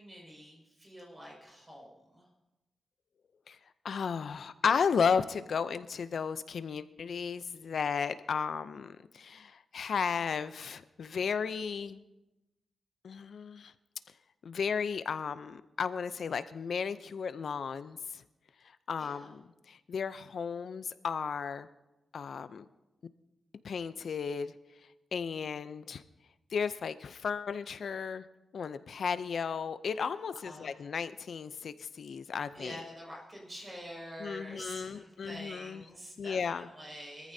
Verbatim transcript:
community feel like home? Oh, I love to go into those communities that um, have very, mhm, very, um, I want to say like manicured lawns. Yeah. Um, their homes are um, painted, and there's like furniture on the patio. It almost is like Uh, nineteen sixties, I think. yeah, the rocking chairs Mhm, and mhm. things, Yeah. definitely.